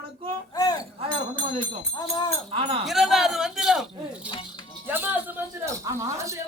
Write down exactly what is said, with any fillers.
ஆனா இரண்டாவது மந்திரம் யமாசு மந்திரம். ஆமா